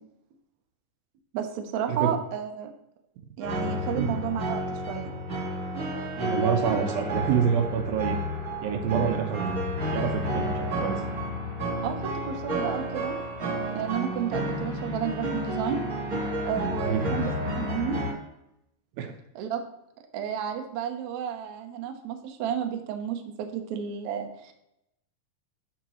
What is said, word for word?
بس أنا بصراحة كنت آه، يعني خد الموضوع معايا وقت شوية. المهارة صعبة بصراحة، لكن لازم ياخد فترة ي- يعني يتمرن عشان يعرف يتقنها بشكل كويس. اه خدت كورسات بقى وكده، لان انا كنت قبل كده شغالة جرافيك ديزاين مم. وفرونت عموما. اللي هو آه، عارف بقى اللي هو هنا في مصر شوية ما بيهتموش بفكرة